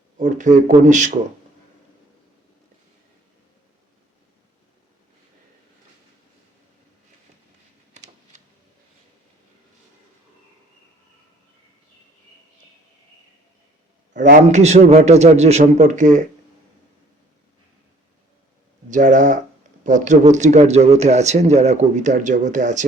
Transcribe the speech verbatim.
Orfe Konishko. Ramkishore Bhattacharya সম্পর্কে যারা পত্রপত্রিকার জগতে আছেন, যারা কবিতার জগতে আছেন,